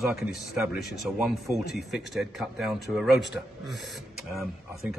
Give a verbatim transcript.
I can establish it's a one forty fixed head cut down to a roadster. Mm. Um, I think